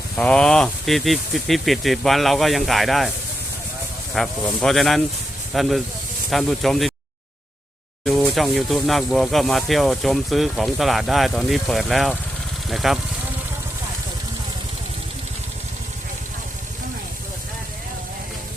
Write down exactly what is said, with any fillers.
อ๋อที่ที่ที่ปิดสิบวันเราก็ยังขายได้ครับผมเพราะฉะนั้นท่านท่านผู้ชมที่ดูช่อง YouTube นาคบัวก็มาเที่ยวชมซื้อของตลาดได้ตอนนี้เปิดแล้วนะครับ